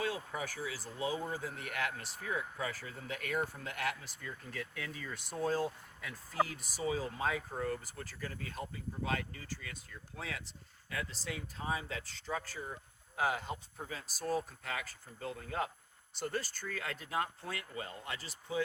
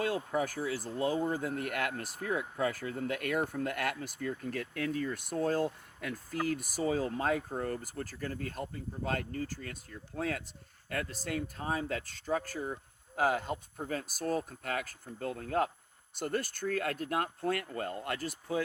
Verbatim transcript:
oil pressure is lower than the atmospheric pressure, then the air from the atmosphere can get into your soil and feed soil microbes, which are going to be helping provide nutrients to your plants. And at the same time, that structure uh, helps prevent soil compaction from building up. So this tree I did not plant well. I just put